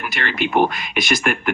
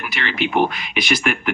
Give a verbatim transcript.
sedentary people. It's just that the